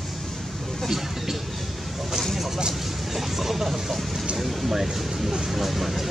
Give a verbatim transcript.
Không phải.